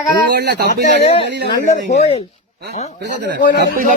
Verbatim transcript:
நல்ல கோயில்